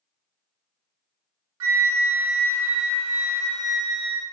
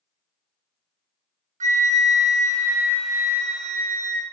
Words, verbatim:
(no speech)